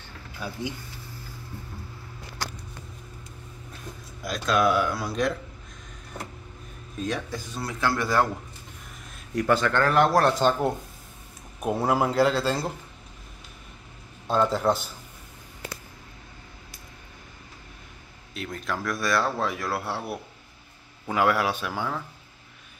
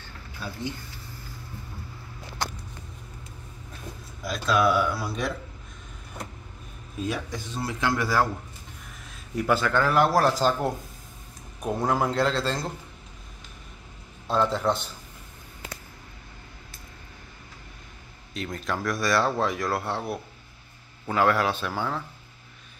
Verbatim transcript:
aquí a esta manguera y ya, esos son mis cambios de agua. Y para sacar el agua la saco con una manguera que tengo a la terraza. Y mis cambios de agua yo los hago una vez a la semana